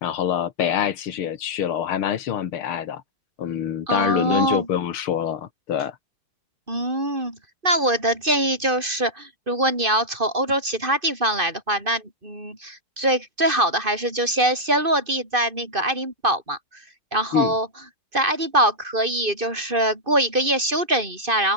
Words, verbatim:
然后了北爱其实也去了，我还蛮喜欢北爱的。嗯，当然伦敦就哦，不用说了，对。嗯，那我的建议就是，如果你要从欧洲其他地方来的话，那嗯，最最好的还是就先先落地在那个爱丁堡嘛，然嗯。后在爱丁堡可以就是过一个夜休整一下，然后。